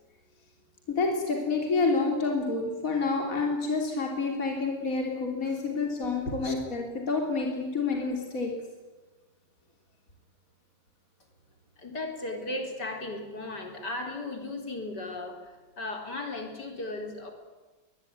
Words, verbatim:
That's definitely a long term goal. For now, I'm just happy if I can play a recognizable song for myself without making too many mistakes. That's a great starting point. Are you using uh, uh, online tutors